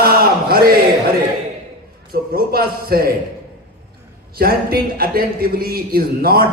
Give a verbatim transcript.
Hare Hare. So Prabhupada said, chanting attentively is not